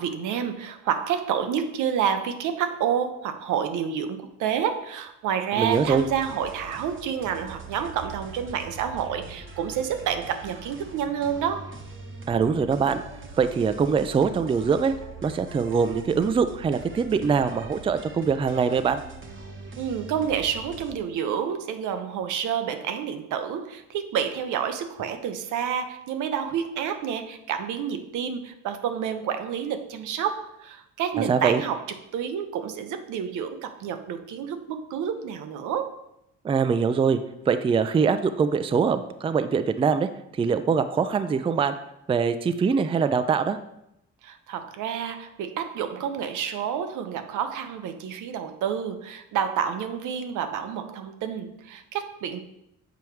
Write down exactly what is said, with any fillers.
Việt Nam hoặc các tổ chức như là vê kép hát o hoặc Hội Điều dưỡng Quốc tế. Ngoài Mình ra, nhớ tham rồi. gia hội thảo chuyên ngành hoặc nhóm cộng đồng trên mạng xã hội cũng sẽ giúp bạn cập nhật kiến thức nhanh hơn đó. À đúng rồi đó bạn. Vậy thì à, công nghệ số trong điều dưỡng ấy, nó sẽ thường gồm những cái ứng dụng hay là cái thiết bị nào mà hỗ trợ cho công việc hàng ngày vậy bạn? Ừm, công nghệ số trong điều dưỡng sẽ gồm hồ sơ bệnh án điện tử, thiết bị theo dõi sức khỏe từ xa như máy đo huyết áp nè, cảm biến nhịp tim và phần mềm quản lý lịch chăm sóc. Các À nền ra tảng vậy? học trực tuyến cũng sẽ giúp điều dưỡng cập nhật được kiến thức bất cứ lúc nào nữa. À mình hiểu rồi. Vậy thì à, khi áp dụng công nghệ số ở các bệnh viện Việt Nam đấy thì liệu có gặp khó khăn gì không bạn? Về chi phí này hay là đào tạo đó? Thật ra, việc áp dụng công nghệ số thường gặp khó khăn về chi phí đầu tư, đào tạo nhân viên và bảo mật thông tin. Các viện